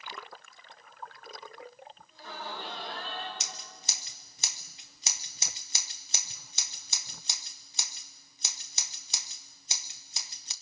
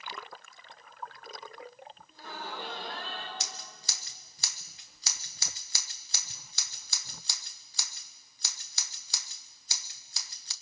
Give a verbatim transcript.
(no speech)